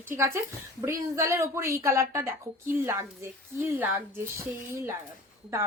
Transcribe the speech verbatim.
ঠিক আছে। ব্রিনজালের ওপর এই কালারটা দেখো কি লাগছে, কি লাগছে, সেই লাগে।